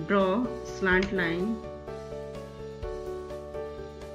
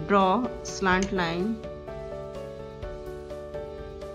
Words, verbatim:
Draw slant line